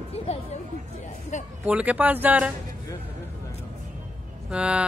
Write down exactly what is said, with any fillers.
पुल के पास जा रहा है।